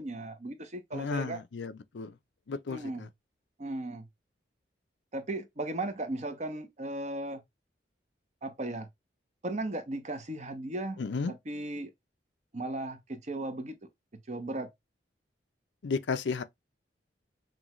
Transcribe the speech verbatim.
nya, begitu sih kalau saya, Kak. Nah, iya betul. Betul sih, Mhm, Kak. mmm. Tapi bagaimana, Kak, misalkan, eee, apa ya, pernah nggak dikasih hadiah Mhm. tapi malah kecewa begitu, kecewa berat? Dikasih ha